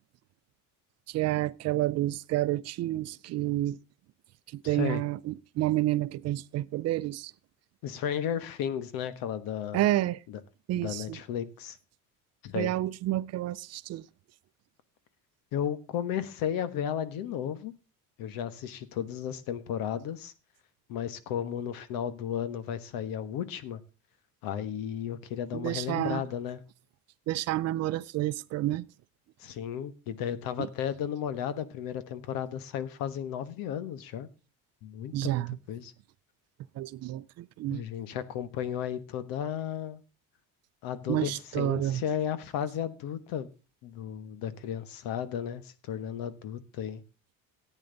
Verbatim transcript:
que é aquela dos garotinhos que, que tem Sei. a, uma menina que tem superpoderes. Stranger Things, né? Aquela da, É, da, da isso. Netflix. Foi a Sei. última que eu assisti. Eu comecei a ver ela de novo. Eu já assisti todas as temporadas, mas como no final do ano vai sair a última, aí eu queria dar uma Deixar, relembrada, né? deixar a memória fresca, né? Sim, e daí eu tava até dando uma olhada, a primeira temporada saiu fazem nove anos já. Muita, Já, muita coisa. faz um bom A tempinho. gente acompanhou aí toda a Uma história. adolescência e a fase adulta do, da criançada, né? Se tornando adulta aí.